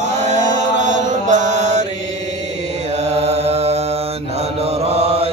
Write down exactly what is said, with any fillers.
خير البرية نذرا